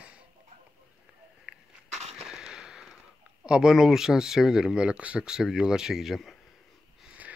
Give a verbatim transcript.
Abone olursanız sevinirim. Böyle kısa kısa videolar çekeceğim.